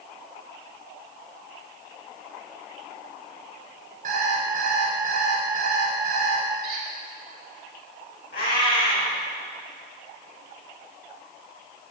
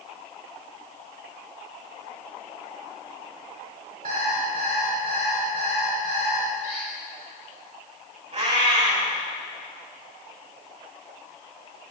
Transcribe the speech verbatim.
(no speech)